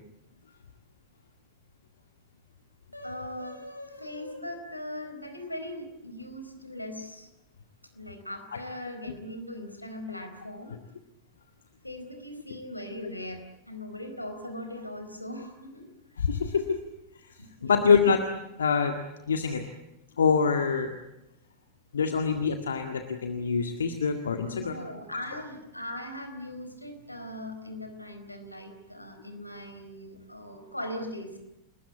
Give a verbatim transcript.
Uh, Facebook, uh, that is very useless. Like after getting into Instagram platform, Facebook is seen very rare and nobody talks about it also. But you're not uh, using it, or there's only be a time that you can use Facebook or Instagram. No, I I have used it uh, in the front end, like uh, in my uh, college days.